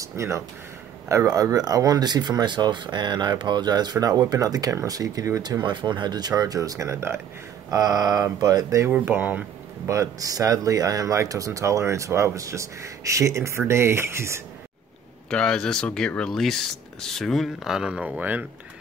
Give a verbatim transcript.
you know, I, I, I wanted to see for myself, and I apologize for not whipping out the camera so you could do it too. My phone had to charge, it was gonna die. Uh, but they were bomb. But sadly, I am lactose intolerant, so I was just shitting for days. Guys, this will get released soon. I don't know when.